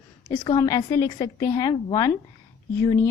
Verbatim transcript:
इसको हम ऐसे लिख सकते हैं वन यूनियन